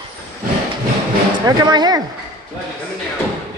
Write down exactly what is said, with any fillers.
Look at my hair.